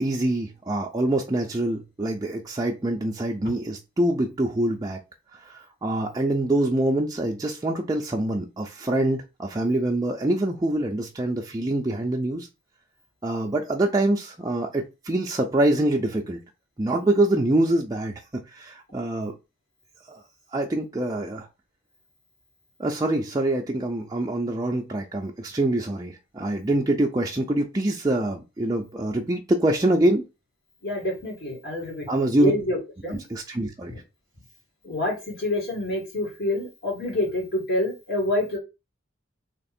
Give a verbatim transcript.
easy, uh, almost natural, like the excitement inside me is too big to hold back. Uh, and in those moments, I just want to tell someone, a friend, a family member, anyone who will understand the feeling behind the news. Uh, but other times, uh, it feels surprisingly difficult. Not because the news is bad. uh, I think. Uh, uh, sorry, sorry. I think I'm I'm on the wrong track. I'm extremely sorry. I didn't get your question. Could you please, uh, you know, uh, repeat the question again? Yeah, definitely. I'll repeat. I'm assuming. Here is your I'm question. extremely sorry. What situation makes you feel obligated to tell a white lie?